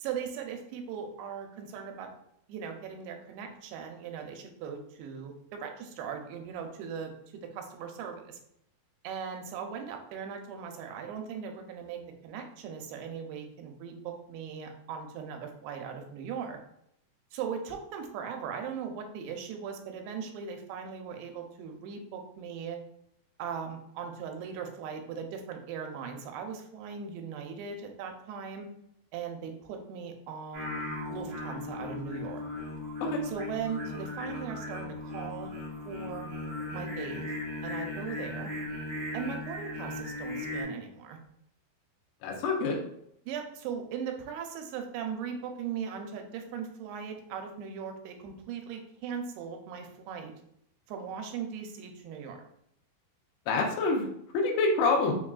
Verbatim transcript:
So they said if people are concerned about, you know, getting their connection, you know, they should go to the registrar, you you know, to the to the customer service. And so I went up there and I told him, I said, I don't think that we're going to make the connection. Is there any way you can rebook me onto another flight out of New York? So it took them forever. I don't know what the issue was, but eventually they finally were able to rebook me um, onto a later flight with a different airline. So I was flying United at that time, and they put me on Lufthansa out of New York. Okay. So when so they finally are starting to call for my gate, and I go there, and my boarding passes don't scan anymore. That's not good. Yep. So in the process of them rebooking me onto a different flight out of New York, they completely canceled my flight from Washington, D C to New York. That's a pretty big problem.